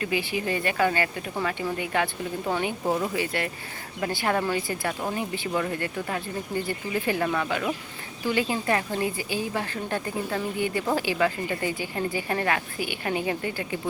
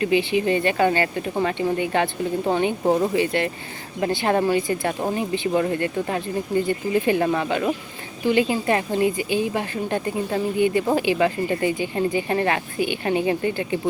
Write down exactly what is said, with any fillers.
একটু বেশি হয়ে যায়, কারণ এতটুকু মাটির মধ্যে এই গাছগুলো কিন্তু অনেক বড় হয়ে যায়, মানে সাদা মরিচের জাত অনেক বেশি বড় হয়ে যায়। তো তার জন্য কিন্তু যে তুলে ফেললাম আবারও, তুলে কিন্তু এখন এই যে এই বাসনটাতে কিন্তু আমি দিয়ে দেবো। এই বাসনটাতে যেখানে যেখানে রাখছি এখানে কিন্তু এটাকে